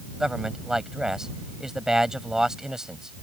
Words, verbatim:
government-like dress is the badge of lost innocence,